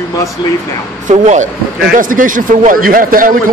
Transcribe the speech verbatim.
You must leave now. For what? Okay. Investigation for what? You have to eloquently